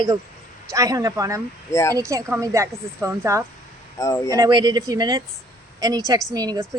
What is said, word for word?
I go, I hung up on him. Yeah. And he can't call me back because his phone's off. Oh, yeah. And I waited a few minutes, and he texted me, and he goes, please.